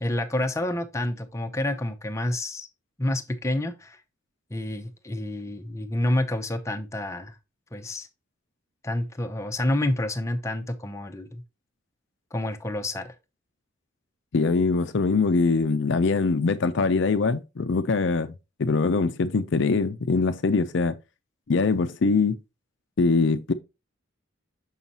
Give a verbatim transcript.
El acorazado no tanto, como que era como que más más pequeño y y y no me causó tanta, pues, tanto, o sea, no me impresionó tanto como el como el colosal. Y a mí me pasó lo mismo que mm, habían ver tanta variedad igual, provoca, te provoca un cierto interés en la serie, o sea, ya de por sí, eh,